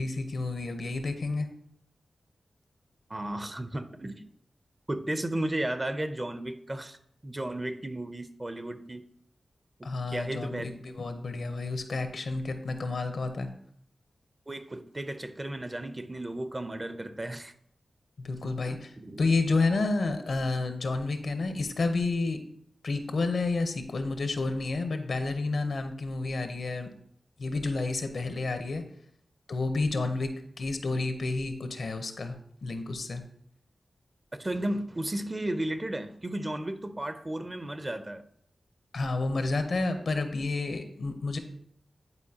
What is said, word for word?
इसी की मूवी अब यही देखेंगे। हाँ। कुत्ते से तो मुझे याद आ गया जॉन विक का। जॉन विक की मूवीज हॉलीवुड की, क्या हाँ ही तो जॉन विक भी बेहतर। बहुत बढ़िया भाई, उसका एक्शन कितना कमाल का होता है। वो एक कुत्ते के चक्कर में न जाने कितने लोगों का मर्डर करता है। बिल्कुल भाई। तो ये जो है ना जॉन विक है ना, इसका भी प्रीक्वल है या सीक्वल मुझे श्योर नहीं है, बट बैलरीना नाम की मूवी आ रही है, ये भी जुलाई से पहले आ रही है। तो वो भी जॉन विक की स्टोरी पे ही कुछ है उसका लिंक उससे। अच्छा, एकदम उसी के रिलेटेड है, क्योंकि जॉन विक तो पार्ट फोर में मर जाता है। हाँ वो मर जाता है, पर अब ये म- मुझे